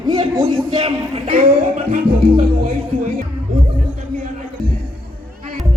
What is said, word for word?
เนี่ยกูอีแก้มเออมันทำผมสวยสวยโอ้จะมีอะไรกันอะไร